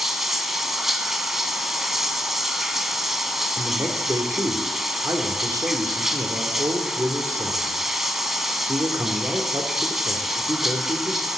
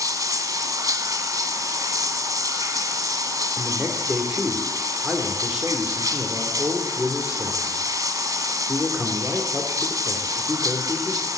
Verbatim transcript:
In the next day, too, I want to show you something of our old river Severn. We will come right up to the present if we go through this